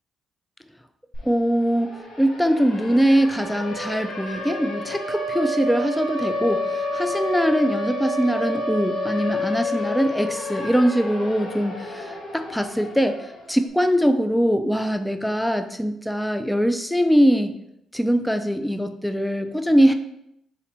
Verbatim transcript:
어 일단 좀 눈에 가장 잘 보이게 뭐 체크 표시를 하셔도 되고 하신 날은 연습하신 날은 O 아니면 안 하신 날은 X 이런 식으로 좀 딱 봤을 때 직관적으로 '와 내가 진짜 열심히 지금까지 이것들을 꾸준히 해'